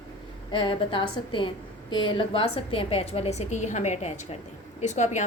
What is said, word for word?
बता सकते हैं कि लगवा सकते हैं पैच वाले से कि ये हमें अटैच कर दें। इसको आप यहाँ